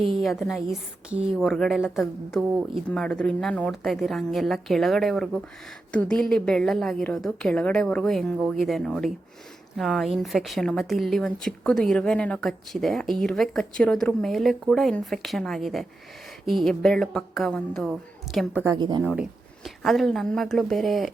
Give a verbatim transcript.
ಅದನ್ನು ಇಸ್ಕಿ ಹೊರಗಡೆ ಎಲ್ಲ ತೆಗೆದು ಇದು ಮಾಡಿದ್ರು. ಇನ್ನೂ ನೋಡ್ತಾ ಇದ್ದೀರಾ ಹಂಗೆಲ್ಲ ಕೆಳಗಡೆವರೆಗೂ ತುದಿಲಿ ಬೆಳ್ಳಲಾಗಿರೋದು ಕೆಳಗಡೆವರೆಗೂ ಹೆಂಗೆ ಹೋಗಿದೆ ನೋಡಿ ಇನ್ಫೆಕ್ಷನ್ನು. ಮತ್ತು ಇಲ್ಲಿ ಒಂದು ಚಿಕ್ಕದು ಇರುವೆನೇನೋ ಕಚ್ಚಿದೆ, ಇರುವೆ ಕಚ್ಚಿರೋದ್ರ ಮೇಲೆ ಕೂಡ ಇನ್ಫೆಕ್ಷನ್ ಆಗಿದೆ. ಈ ಹೆಬ್ಬೆರಳು ಪಕ್ಕ ಒಂದು ಕೆಂಪಗಾಗಿದೆ ನೋಡಿ. ಅದರಲ್ಲಿ ನನ್ನ ಮಗಳು ಬೇರೆ